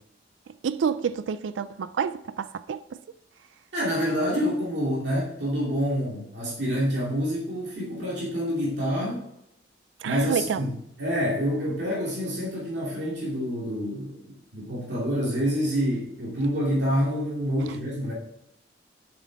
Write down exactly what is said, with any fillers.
E tu, que tu tem feito alguma coisa pra passar tempo, assim? É, na verdade, eu como, né, todo bom aspirante a músico, fico praticando guitarra, mas Ah, legal. assim, é, eu, eu pego assim, eu sento aqui na frente do, do, do computador às vezes e eu plugo a guitarra no, no Note mesmo, né?